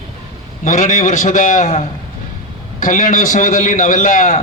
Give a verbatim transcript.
ಮೂರನೇ ವರ್ಷದ ಕಲ್ಯಾಣೋತ್ಸವದಲ್ಲಿ ನಾವೆಲ್ಲ